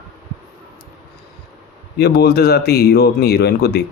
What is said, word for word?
ये बोलते जाती हीरो अपनी हीरोइन को देख